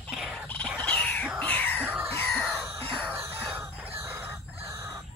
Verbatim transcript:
(no speech)